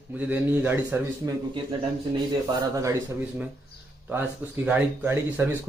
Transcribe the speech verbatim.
मुझे देनी है गाड़ी सर्विस में, क्योंकि इतना टाइम से नहीं दे पा रहा था गाड़ी सर्विस में। तो आज उसकी गाड़ी गाड़ी की सर्विस